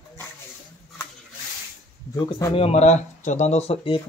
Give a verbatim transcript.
जो किसान भी हमारा चौदह दो सौ एक